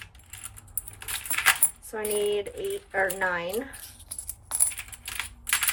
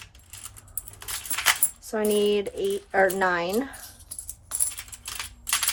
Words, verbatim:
So I need eight or nine.